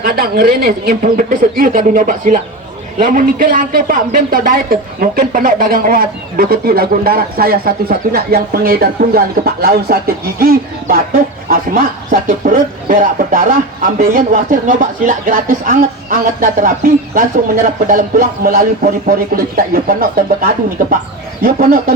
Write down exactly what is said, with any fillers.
kadang ngerenes ingin pung bedes ieu kadu nyoba sila. Lamun nikel angka Pak Mbem tau daet mungkin penuh dagang oat deketi lagu darat saya satu-satunya yang pengedar punggan ke Pak laun sakit gigi, batuk, asma, sakit perut, berak berdarah, ambeien wasir nyoba sila gratis anget angetnya terapi langsung menyerap ke dalam tulang melalui pori-pori kulit kita. Ia penuh dan berkadu nih ke Pak. Ia penuh